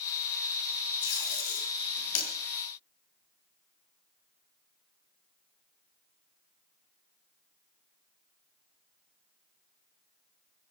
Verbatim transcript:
(no speech)